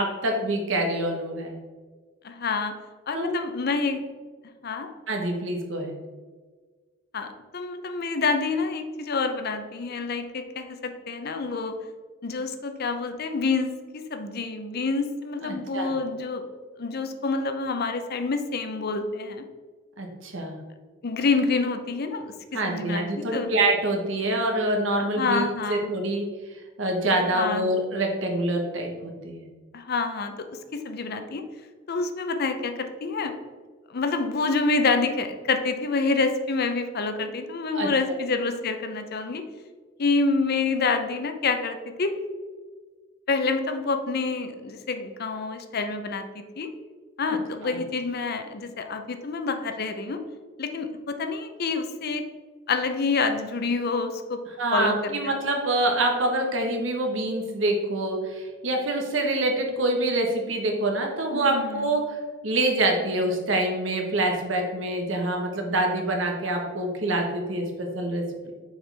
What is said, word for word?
अब तक भी कैरी ऑन हो रहा है। हाँ, और मतलब मैं ये हाँ? हाँ जी, प्लीज़ गो अहेड। हाँ, तो मतलब मेरी दादी ना एक चीज़ और बनाती हैं लाइक कह सकते हैं ना वो जो उसको क्या बोलते हैं बीन्स की सब्ज़ी, बीन्स मतलब अच्छा, वो जो जो उसको मतलब हमारे साइड में सेम बोलते हैं। अच्छा। ग्रीन ग्रीन होती है ना उसकी हाँ सब्ज़ी जी, हाँ जी, बनाती हैं थोड़ी तो फ्लैट होती है और नॉर्मल हाँ, बीन्स से हाँ। थोड़ी अ, ज़्यादा हाँ, वो रेक्टेंगुलर टाइप होती है। हाँ, हाँ, तो उसकी सब्ज़ी बनाती हैं। तो उसमें पता है क्या करती हैं, मतलब वो जो मेरी दादी क करती थी वही रेसिपी मैं भी फ़ॉलो करती थी, तो मैं वो अच्छा, रेसिपी ज़रूर शेयर करना चाहूँगी कि मेरी दादी ना क्या करती थी, पहले मतलब वो अपने जैसे गाँव स्टाइल में बनाती थी। हाँ, तो अच्छा, वही चीज़ मैं जैसे अभी तो मैं बाहर रह रही हूँ, लेकिन होता नहीं है कि उससे एक अलग ही याद जुड़ी हो उसको फ़ॉलो हाँ, कि कर-कर। मतलब अ, आप अगर कहीं भी वो बीन्स देखो या फिर उससे रिलेटेड कोई भी रेसिपी देखो ना, तो वो आपको हुँ। ले जाती है उस टाइम में फ्लैशबैक में जहाँ मतलब दादी बना के आपको खिलाती थी स्पेशल रेसिपी।